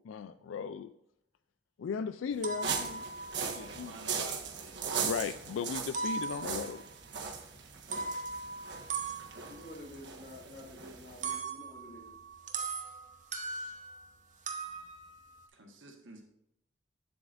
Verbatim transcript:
Mount Road. We undefeated, y'all. Right, but we defeated on the road. Consistent